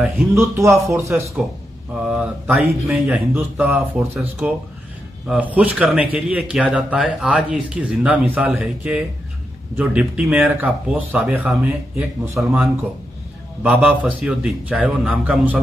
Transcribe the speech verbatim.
Hindutva forces को ताईद में या हिंदुत्व फोर्सेस को खुश करने के लिए किया जाता है। आज इसकी जिंदा मिसाल है कि जो डिप्टी मेयर का पोस्ट साबिका में एक मुसलमान को बाबा फसीउद्दीन, चाहे वो नाम का मुसलमान